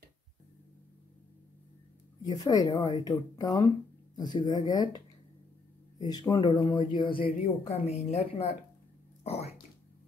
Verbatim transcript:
Ugye fejreállítottam az üveget, és gondolom, hogy azért jó kemény lett, mert aj,